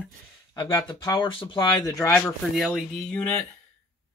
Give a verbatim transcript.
I've got the power supply, the driver for the L E D unit.